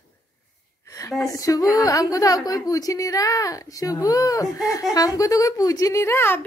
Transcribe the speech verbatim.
शुभू हमको तो कोई पूछ ही नहीं रहा। शुभू हमको तो कोई पूछ ही नहीं रहा।